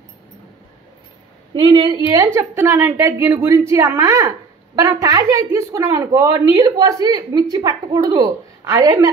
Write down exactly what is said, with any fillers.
నేను ఏం చెప్తున్నానంటే దీని గురించి అమ్మ, మనం తాజాయి తీసుకున్నాం అనుకో నీళ్ళు పోసి మిర్చి పట్టకూడదు. అదే